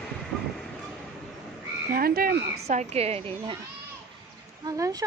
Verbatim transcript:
难得嘛，晒给你呢，啊，冷笑。